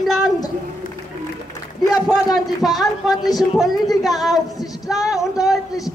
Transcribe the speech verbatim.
Land. Wir fordern die verantwortlichen Politiker auf, sich klar und deutlich